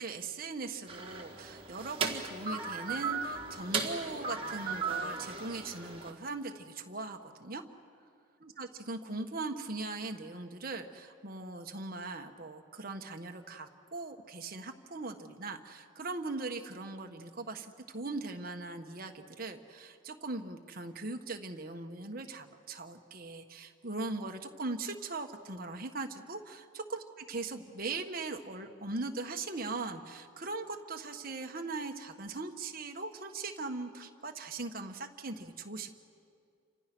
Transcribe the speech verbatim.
그 에스엔에스로 여러 가지 도움이 되는 정보 같은 걸 제공해 주는 걸 사람들이 되게 좋아하거든요. 그래서 지금 공부한 분야의 내용들을 뭐 정말 뭐 그런 자녀를 갖고 계신 학부모들이나 그런 분들이 그런 걸 읽어 봤을 때 도움될 만한 이야기들을 쪼끔 그런 교육적인 내용들을 자 저렇게 요런 거를 쪼끔 출처 같은 거랑 해 가지고 쪼끔씩 계속 매일매일 얼 업로드하시면 그런 것도 사실 하나의 작은 성취로 성취감과 자신감을 쌓기엔 되게 좋으실